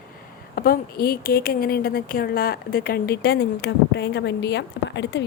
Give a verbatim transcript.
അപ്പം ഈ കേക്ക് എങ്ങനെയുണ്ടെന്നൊക്കെയുള്ള ഇത് കണ്ടിട്ട് നിങ്ങൾക്ക് അഭിപ്രായം കമൻറ്റ് ചെയ്യാം. അപ്പോൾ അടുത്ത